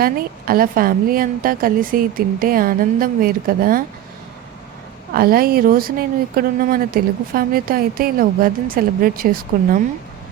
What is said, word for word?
కానీ అలా ఫ్యామిలీ అంతా కలిసి తింటే ఆనందం వేరు కదా. అలా ఈరోజు నేను ఇక్కడ ఉన్న మన తెలుగు ఫ్యామిలీతో అయితే ఇలా ఉగాదిని సెలబ్రేట్ చేసుకున్నాం.